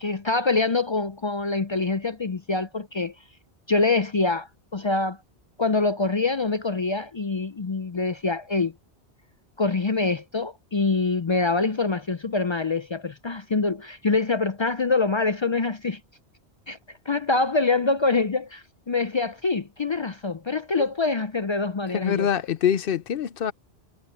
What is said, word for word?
que estaba peleando con, con la inteligencia artificial porque yo le decía, o sea, cuando lo corría no me corría y, y le decía, hey, corrígeme esto y me daba la información súper mal. Le decía, pero estás haciendo, yo le decía, pero estás haciéndolo mal, eso no es así. Estaba peleando con ella. Y me decía, sí, tienes razón, pero es que lo puedes hacer de dos Es maneras. Y yo, verdad, y te dice, tienes toda